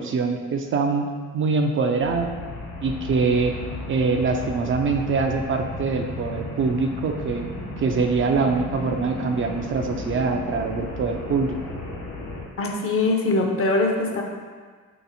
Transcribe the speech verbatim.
corrupción que está muy empoderada y que eh, lastimosamente hace parte del poder público, que, que sería la única forma de cambiar nuestra sociedad a través del poder público. Así es, y lo peor es que está